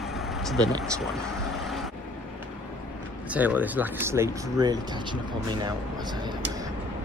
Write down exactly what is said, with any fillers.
to the next one. I tell you what, this lack of sleep's really catching up on me now. I tell you.